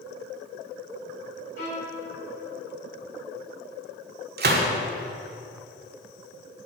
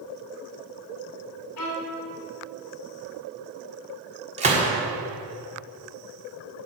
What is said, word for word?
(no speech)